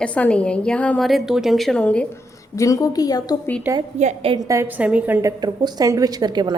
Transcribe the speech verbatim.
ऐसा नहीं है। यहाँ हमारे दो जंक्शन होंगे जिनको कि या तो पी टाइप या एन टाइप सेमीकंडक्टर को सैंडविच करके बनाया